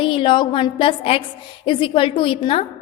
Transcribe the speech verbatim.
log one plus x is equal to इतना